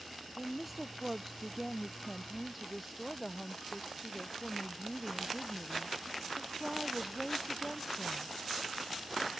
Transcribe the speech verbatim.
When Mister Forbes began his campaign to restore the Homesticks to their former beauty and dignity, the cry was raised against him.